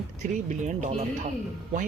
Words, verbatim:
Three billion dollar था। वहीं